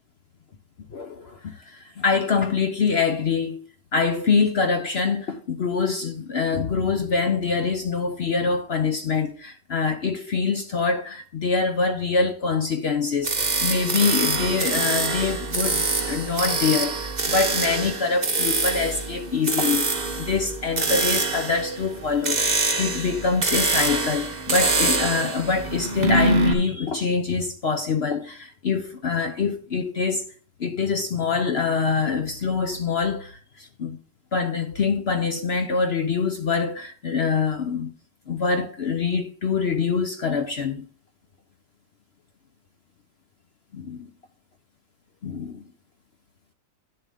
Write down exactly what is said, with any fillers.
I completely agree. I feel corruption grows uh, grows when there is no fear of punishment. Uh, it feels thought there were real consequences. Maybe they uh, they would not dare, but many corrupt people escape easily. This encourages others to follow. It becomes a cycle. But uh, but still, I believe change is possible if uh, if it is it is a small uh, slow small pun- think punishment or reduce work uh, work read to reduce corruption.